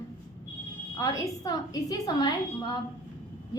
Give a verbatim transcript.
और इस इसी समय